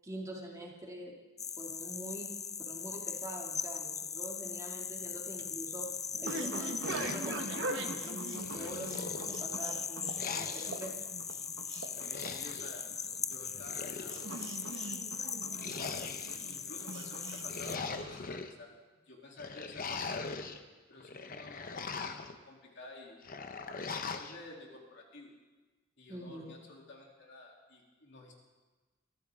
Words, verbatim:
quinto semestre fueron muy, fueron muy pesados. O sea, nosotros genuinamente siento que incluso el todo lo que nos va a pasar yo pensaba que era pero sí era complicada y de, de corporativo y yo no dormí absolutamente nada y nos